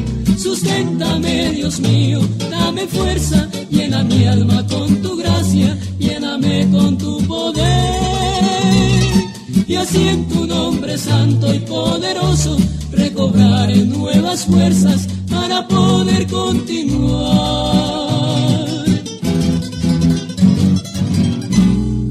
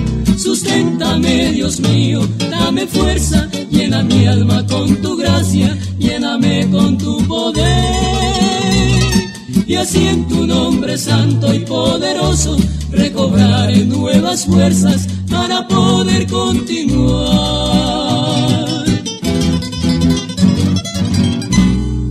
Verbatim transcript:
Susténtame, Dios mío, dame fuerza, llena mi alma con tu gracia, lléname con tu poder. Y así en tu nombre santo y poderoso, recobraré nuevas fuerzas para poder continuar.